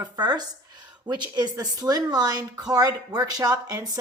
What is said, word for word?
first, which is the Slimline Card Workshop and